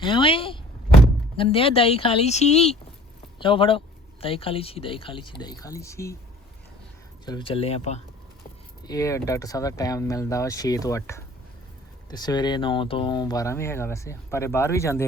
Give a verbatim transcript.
ਹੈ ਓਏ ਗੰਦਿਆ ਦਹੀਂ ਖਾ ਲਈ ਸੀ ਲਓ ਫੜੋ ਦਹੀਂ ਖਾ ਲਈ ਸੀ ਦਹੀਂ ਖਾ ਲਈ ਸੀ ਦਹੀਂ ਖਾ ਲਈ ਸੀ ਚਲੋ ਚੱਲੇ ਆਪਾਂ ਇਹ ਡਾਕਟਰ ਸਾਹਿਬ ਦਾ ਟਾਈਮ ਮਿਲਦਾ ਵਾ ਛੇ ਤੋਂ ਅੱਠ ਅਤੇ ਸਵੇਰੇ ਨੌ ਤੋਂ ਬਾਰਾਂ ਵੀ ਹੈਗਾ ਵੈਸੇ ਪਰ ਇਹ ਬਾਹਰ ਵੀ ਜਾਂਦੇ